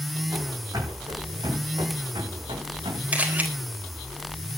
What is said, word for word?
(no speech)